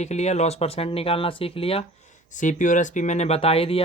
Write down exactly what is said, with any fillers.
सीख लिया, loss percent निकालना सीख लिया। सीपी और एसपी मैंने बता ही दिया